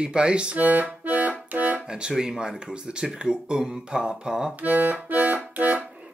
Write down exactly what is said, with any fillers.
E bass and two E minor chords, the typical um pa pa.